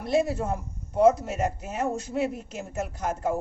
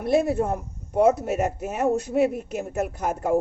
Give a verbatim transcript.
गमले में जो हम पॉट में रखते हैं उसमें भी केमिकल खाद का